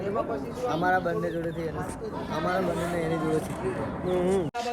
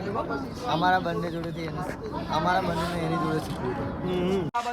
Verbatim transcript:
અમારા બંને જોડેથી અમારા બંનેને એની જોડે શીખવું.